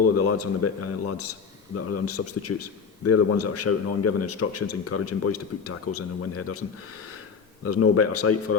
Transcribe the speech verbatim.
The lads on the bit, uh, lads that are on substitutes, they're the ones that are shouting on, giving instructions, encouraging boys to put tackles in and win headers. And there's no better sight for